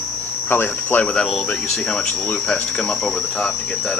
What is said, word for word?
Probably have to play with that a little bit. You see how much the loop has to come up over the top to get that